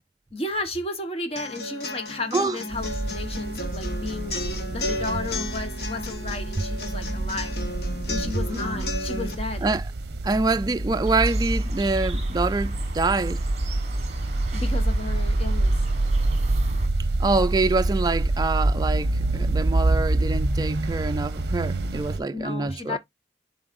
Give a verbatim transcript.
Yeah, she was already dead, and she was like having this hallucinations of like being that the daughter was wasn't right, and she was like alive, and she was not. She was dead. Uh, and what did, wh- why did the daughter die? Because of her illness. Oh, okay. It wasn't like uh like the mother didn't take care enough of her. It was like a No, she died natural.